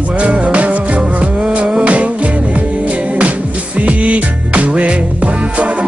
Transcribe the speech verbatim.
world. We're making it. You see, we're doing one for the